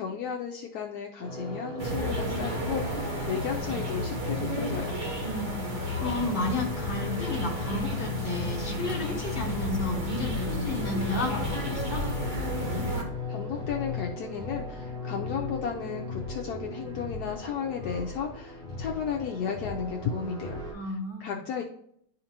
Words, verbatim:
정의하는 시간을 가지면 신뢰가 쌓이고 의견 차이도 쉽게 좁혀져요. 그럼 만약 갈등이 막 반복될 때 신뢰를 해치지 않으면서 문제를 풀 수 있는 대화 방법이 있어? 반복되는 갈등에는 감정보다는 구체적인 행동이나 상황에 대해서 차분하게 이야기하는 게 도움이 돼요. 아. 각자